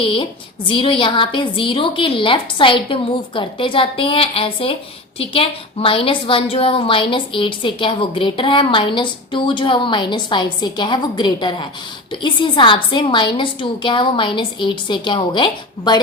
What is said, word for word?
Zero यहाँ पे zero के लेफ्ट साइड पे मूव करते जाते हैं ऐसे, ठीक है। माइनस वन जो है वो माइनस एट से क्या है वो ग्रेटर है, माइनस टू जो है वो माइनस फाइव से क्या है वो ग्रेटर है। तो इस हिसाब से माइनस टू क्या है वो माइनस एट से क्या हो गए बड़े